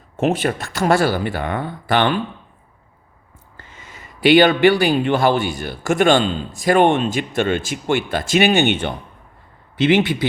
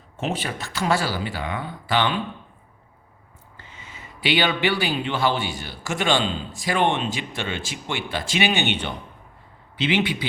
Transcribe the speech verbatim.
공급시설 탁탁 맞아갑니다. 다음, They are building new houses. 그들은 새로운 집들을 짓고 있다. 진행형이죠. 비빙 피피